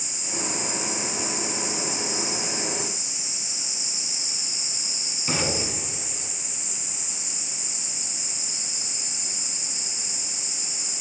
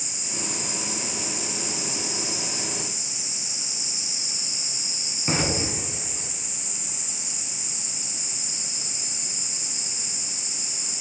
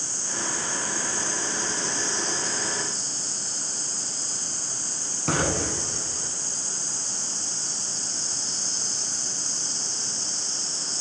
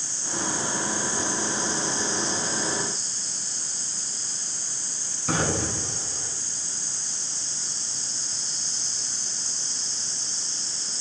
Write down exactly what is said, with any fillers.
(no speech)